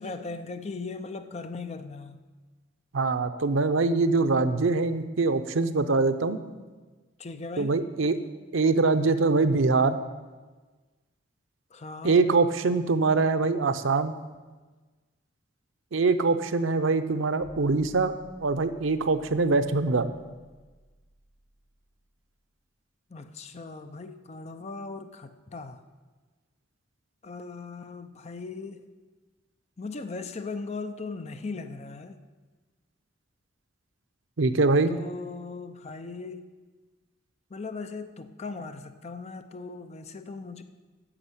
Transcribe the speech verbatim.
रहता है इनका कि ये मतलब करना ही करना है। हाँ तो मैं भाई ये जो राज्य है इनके ऑप्शंस बता देता हूँ। ठीक है तो भाई। भाई ए, एक राज्य तो है भाई बिहार। हाँ। एक ऑप्शन तुम्हारा है भाई आसाम। एक ऑप्शन है भाई तुम्हारा उड़ीसा। और भाई एक ऑप्शन है वेस्ट बंगाल। अच्छा भाई, कड़वा और खट्टा। अ, भाई मुझे वेस्ट बंगाल तो नहीं लग रहा है। ठीक है भाई। तो भाई मतलब ऐसे तुक्का मार सकता हूँ मैं तो। वैसे तो मुझे